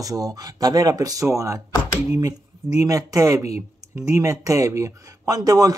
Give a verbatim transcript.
da vera persona, ti dimettevi, dimettevi. Quante volte